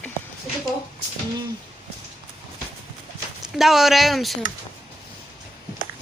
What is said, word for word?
Ito po? Mm. Daw, oraya mısın?